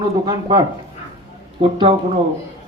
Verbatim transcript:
কোনো দোকানপাট কোথাও কোনো